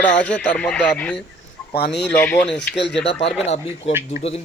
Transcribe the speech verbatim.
আছে, তার মধ্যে আপনি পানি, লবণ, স্কেল যেটা পারবেন আপনি দুটো তিনটে